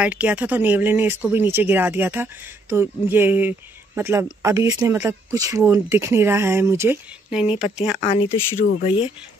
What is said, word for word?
Fight किया था तो नेवले ने इसको भी नीचे गिरा दिया था। तो ये मतलब अभी इसने मतलब कुछ वो दिख नहीं रहा है मुझे, नई नई पत्तियां आनी तो शुरू हो गई है।